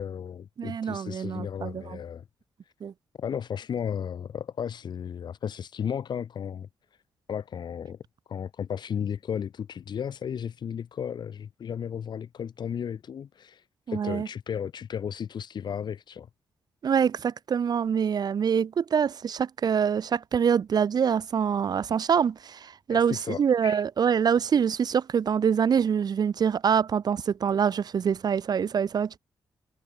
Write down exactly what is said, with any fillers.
de Mais tous non, ces mais non, pas souvenirs-là. Mais grave. euh, ouais, non, franchement, euh, ouais, c'est, après, c'est ce qui manque hein, quand, voilà, quand, quand, quand tu as fini l'école et tout. Tu te dis, ah, ça y est, j'ai fini l'école, je vais plus jamais revoir l'école, tant mieux et tout. En fait, euh, Ouais. tu perds, tu perds aussi tout ce qui va avec, tu vois. Ouais, exactement. Mais, euh, mais écoute, hein, c'est chaque, euh, chaque période de la vie a son, a son charme. Là C'est aussi, ça. euh, ouais, là aussi, je suis sûre que dans des années, je, je vais me dire, ah, pendant ce temps-là, je faisais ça et ça et ça et ça.